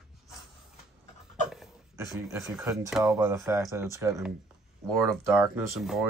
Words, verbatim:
If you if you couldn't tell by the fact that it's got Lord of Darkness embroidered